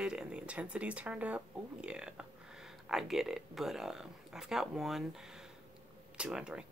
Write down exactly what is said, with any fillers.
and the intensity's turned up, oh yeah, I get it. But uh, I've got one, two, and three.